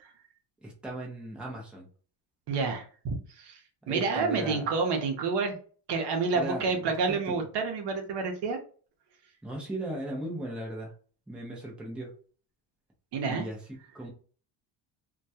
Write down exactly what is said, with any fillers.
Estaba en Amazon. Ya. Ahí Mira, está, me era, tincó, me tincó igual. Que a mí las era búsquedas implacables me bastante. gustaron y parece parecía. No, sí, era, era muy buena, la verdad. Me, me sorprendió. Y Mira, así como,